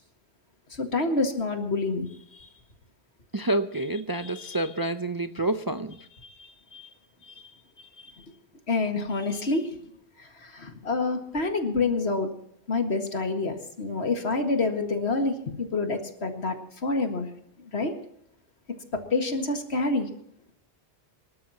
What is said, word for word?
So time does not bully me. Okay, that is surprisingly profound. And honestly, uh, panic brings out my best ideas. You know, if I did everything early, people would expect that forever, right? Expectations are scary.